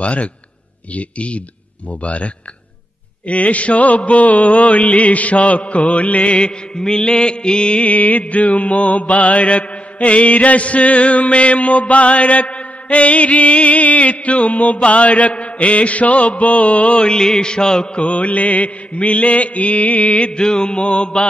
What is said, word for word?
मुबारक, ये ईद मुबारक। एशो बोली सकले मिले ईद मुबारक, এই রসমে মুবারক, এই ঋতু মুবারক। এসো বলি সকলে মিলে ঈদ মুবারক।